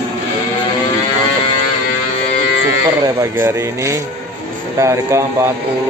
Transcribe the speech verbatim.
Super ya pagi hari ini. Kita harga empat puluh